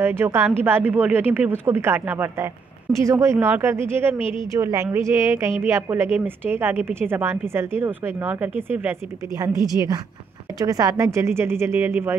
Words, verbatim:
जो काम की बात भी बोल रही होती हूँ फिर उसको भी काटना पड़ता है। इन चीज़ों को इग्नोर कर दीजिएगा। मेरी जो लैंग्वेज है कहीं भी आपको लगे मिस्टेक, आगे पीछे ज़बान फिसलती है तो उसको इग्नोर करके सिर्फ रेसिपी पे ध्यान दीजिएगा। बच्चों के साथ ना जल्दी जल्दी जल्दी जल्दी